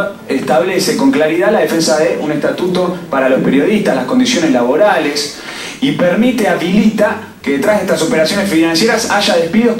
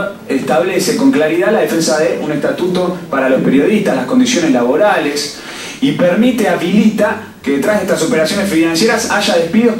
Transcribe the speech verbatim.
establece con claridad la defensa de un estatuto para los periodistas, las condiciones laborales, y permite, habilita que detrás de estas operaciones financieras haya despidos